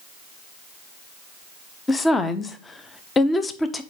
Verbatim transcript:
Besides, in this particular